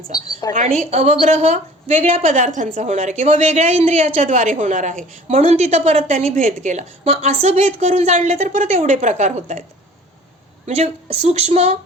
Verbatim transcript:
आणि अवग्रह वेगळ्या पदार्थांचा होणार आहे किंवा वेगळ्या इंद्रियाच्या द्वारे होणार आहे, म्हणून तिथं परत त्यांनी भेद केला. मग असं भेद करून जाणले तर परत एवढे प्रकार होत आहेत. म्हणजे सूक्ष्म